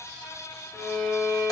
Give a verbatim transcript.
(no speech)